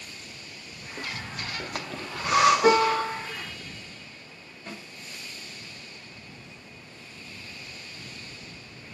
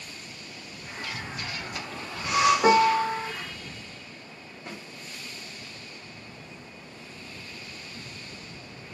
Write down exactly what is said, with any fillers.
(no speech)